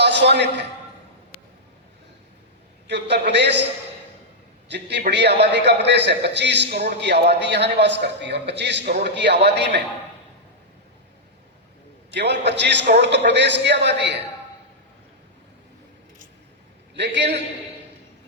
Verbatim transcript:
आश्वानित है कि उत्तर प्रदेश जितनी बड़ी आबादी का प्रदेश है, पच्चीस करोड़ की आबादी यहां निवास करती है और पच्चीस करोड़ की आबादी में केवल पच्चीस करोड़ तो प्रदेश की आबादी है, लेकिन